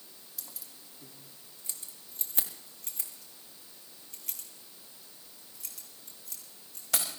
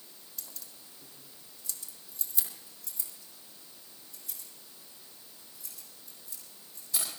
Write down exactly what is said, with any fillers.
(no speech)